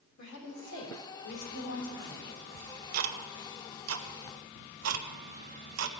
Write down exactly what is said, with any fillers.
For heaven's sake, waste no more time.